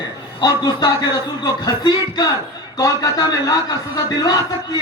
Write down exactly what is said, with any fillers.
और गुस्ताखे रसूल को घसीट कर कोलकाता में लाकर सजा दिलवा सकती है।